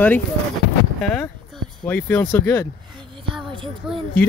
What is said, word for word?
Buddy? Huh? Good. Why are you feeling so good? I got my tenth win. You